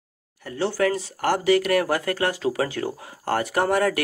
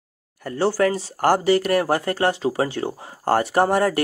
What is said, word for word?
Hello friends, आप देख रहे हैं wifi class two point zero. आज का हमारा